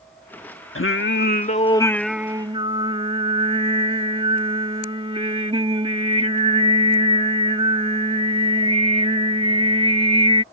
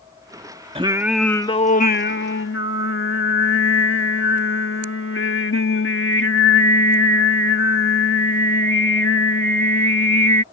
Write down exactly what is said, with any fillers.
(no speech)